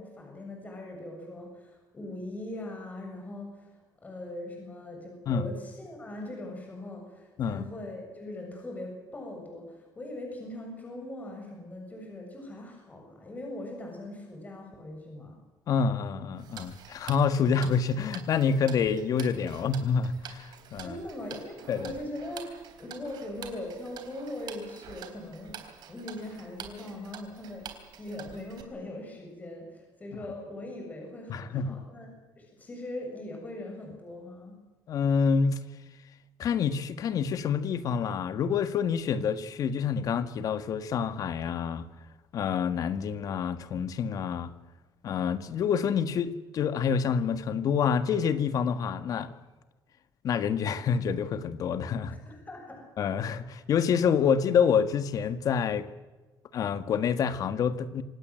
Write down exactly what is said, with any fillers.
法定的假日，比如说五一啊，然后呃什么这个国嗯庆啊这种时候才嗯会就是人特别爆多。我以为平常周末啊什么的，就是就还好吧，因为我是打算暑假回去嘛。嗯嗯嗯嗯，然后暑假回去，那你可得悠着点哦。嗯，真的吗？因为我对对。就觉得，如果比如说我挑工作日去，可能那些孩子爸爸妈妈他们也没有很有时间，所以说我以为会还好，那其实也会人很多吗？嗯，看你去看你去什么地方啦。如果说你选择去，就像你刚刚提到说上海呀、呃南京啊、重庆啊，呃，如果说你去，就还有像什么成都啊这些地方的话，那那人绝绝对会很多的。呃，尤其是我记得我之前在呃国内在杭州的。